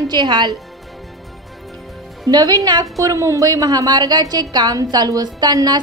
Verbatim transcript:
चे हाल। नवीन नागपूर मुंबई महामार्गाचे काम चालू असताना